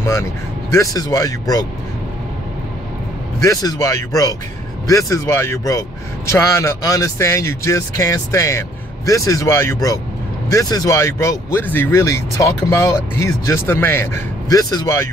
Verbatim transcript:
money. This is why you broke. This is why you broke. This is why you broke. Trying to understand, you just can't stand. This is why you broke. This is why you broke. What is he really talking about? He's just a man. This is why you